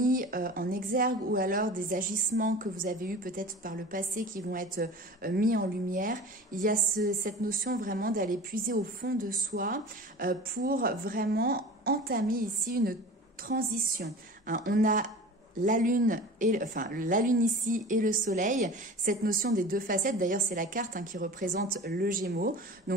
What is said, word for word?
mis euh, en exergue ou alors des agissements que vous avez eus peut-être par le passé qui vont être euh, mis en lumière. Il y a ce, cette notion vraiment d'aller puiser au fond de soi euh, pour vraiment entamer ici une transition. Hein, on a la lune, et, enfin la lune ici et le soleil, cette notion des deux facettes, d'ailleurs c'est la carte hein, qui représente le Gémeaux. Donc,